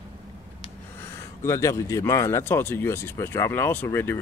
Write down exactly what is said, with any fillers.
Because I definitely did mine. I talked to the U S Express driver, and I also read the